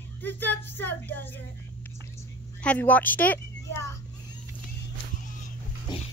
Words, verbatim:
This episode doesn't. Have you watched it? Yeah.